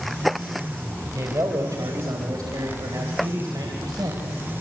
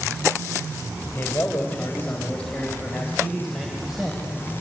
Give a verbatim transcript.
His railroad charges on military for activities ninety percent.